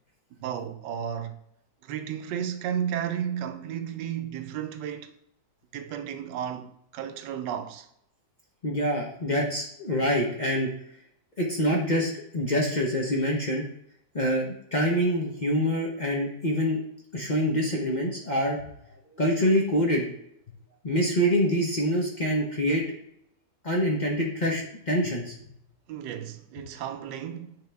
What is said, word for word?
bow or greeting phrase can carry completely different weight depending on cultural norms. Yeah, that's right. And it's not just gestures, as you mentioned. Uh, timing, humor, and even showing disagreements are culturally coded. Misreading these signals can create unintended tres- tensions. Yes, it's humbling